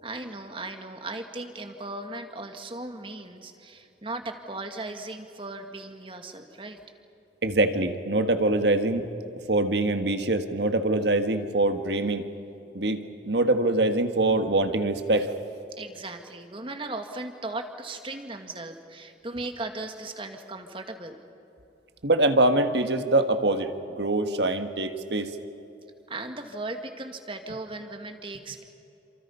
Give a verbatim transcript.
I know, I know. I think empowerment also means not apologizing for being yourself, right? Exactly. Not apologizing for being ambitious, not apologizing for dreaming big, not apologizing for wanting respect. Exactly. Women are often taught to string themselves to make others this kind of comfortable. But empowerment teaches the opposite grow, shine, take space. And the world becomes better when women take space.